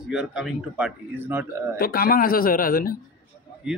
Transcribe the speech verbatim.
you are coming to party is not. Uh, तो कामांक आसा सर अजून?